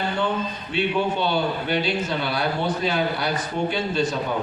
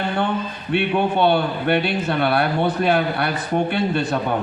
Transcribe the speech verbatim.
know, we go for weddings and all. I mostly I've, I've spoken this about.